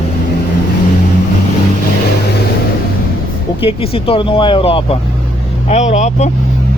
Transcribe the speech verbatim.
O que que se tornou a Europa? A Europa